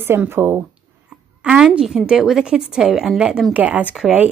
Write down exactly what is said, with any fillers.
simple. And you can do it with the kids too and let them get as creative